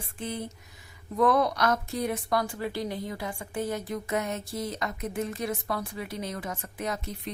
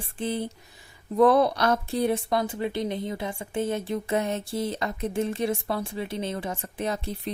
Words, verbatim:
इसकी वो आपकी रिस्पॉन्सिबिलिटी नहीं उठा सकते, या यूँ कहे कि आपके दिल की रिस्पॉन्सिबिलिटी नहीं उठा सकते, आपकी